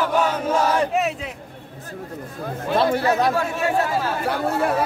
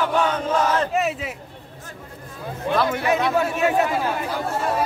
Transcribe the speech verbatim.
বাংলা এই যে